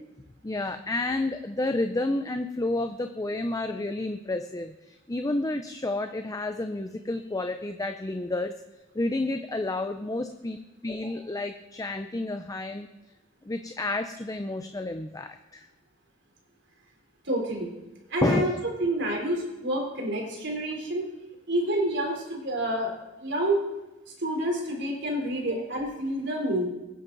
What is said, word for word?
Yeah, and the rhythm and flow of the poem are really impressive. Even though it's short, it has a musical quality that lingers. Reading it aloud, most people feel like chanting a hymn, which adds to the emotional impact. Totally. And I also think Naidu's work connects generation. Even young, stu- uh, young students today can read it and feel the meaning.